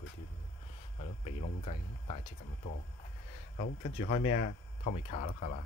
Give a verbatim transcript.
嗰啲咯，係咯，鼻窿雞大隻咁多。好，跟住開咩啊？Tomica咯，係嘛？